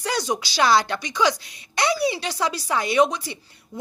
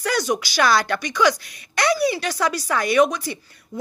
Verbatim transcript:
sezokushada because enye into esabisayo yokuthi